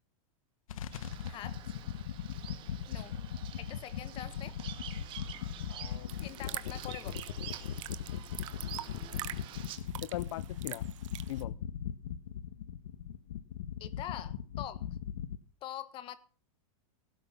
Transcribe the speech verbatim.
হাত নো একটা second chance দে চিন্তা ভাবনা করে বল এটা আমি পারতেছি না তুই বল এটা ত্বক ত্বক আমার